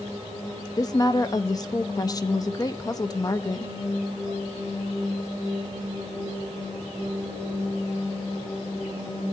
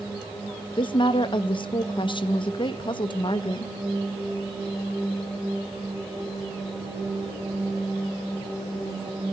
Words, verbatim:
This matter of the school question was a great puzzle to Margaret.